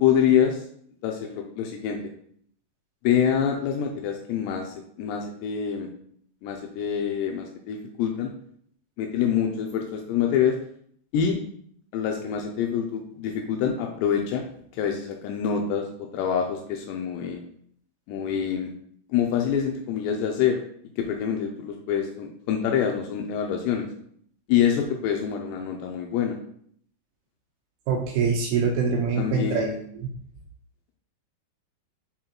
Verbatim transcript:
podrías hacer lo, lo siguiente. Vea las materias que más, se- más, se te, más, se te, más que te dificultan, métele mucho esfuerzo a estas materias y a las que más se te dificultu- dificultan, aprovecha que a veces sacan notas o trabajos que son muy, muy como fáciles entre comillas de hacer y que prácticamente tú los puedes, con, con tareas, no son evaluaciones. Y eso te puede sumar una nota muy buena. Ok, sí, lo tendré muy en cuenta. También,